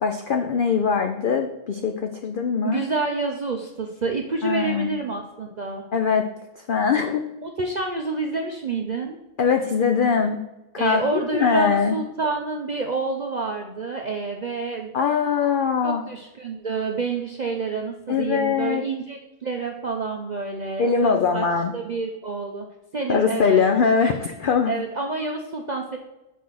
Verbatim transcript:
Başka ne vardı? Bir şey kaçırdım mı? Güzel yazı ustası. İpucu Ha. verebilirim aslında. Evet, lütfen. Muhteşem Yüzyıl'ı izlemiş miydin? Evet, izledim. Ee, Katil orada Hürrem mi? Sultan'ın bir oğlu vardı ee, ve çok Aa, düşkündü belli şeylere, nasıl diyeyim, böyle evet. inceliklere falan, böyle Selim o sarı zaman. saçlı bir oğlu. Selim, Sarı Selim. evet. Evet, tamam. Evet, ama Yavuz Sultan Selim